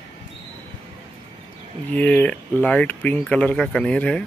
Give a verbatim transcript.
ये light pink colour का कनेर है।